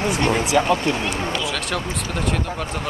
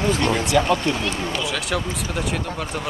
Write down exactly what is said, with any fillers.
Mówi, więc ja o tym mówiłem. Dobrze, chciałbym spytać jedno bardzo ważne.